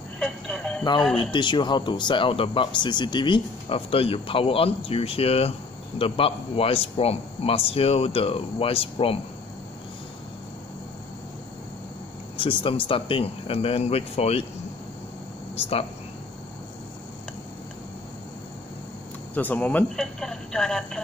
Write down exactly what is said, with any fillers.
Now we teach you how to set out the bulb C C T V. After you power on, you hear the bulb voice prompt. Must hear the voice prompt. System starting, and then wait for it start. Just a moment.